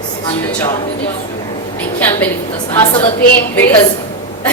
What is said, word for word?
on the job. I can't believe this. Muscle of pain. Because